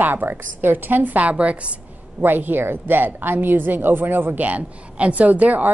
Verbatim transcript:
fabrics. There are ten fabrics right here that I'm using over and over again. And so there are